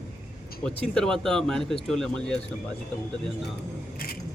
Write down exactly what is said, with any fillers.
వచ్చిన తర్వాత మేనిఫెస్టోలు అమలు చేయాల్సిన బాధ్యత ఉంటుంది అన్న